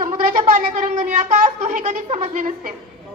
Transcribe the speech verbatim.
समुद्राच्या पाण्याचा रंग निळा का असतो हे कधीच समजले नसते.